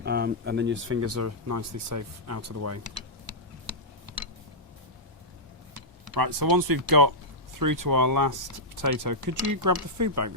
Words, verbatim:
um, and then your fingers are nicely safe out of the way. Right, so once we've got through to our last potato, could you grab the food bag